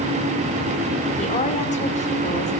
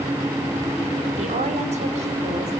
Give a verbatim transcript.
The oriental pupils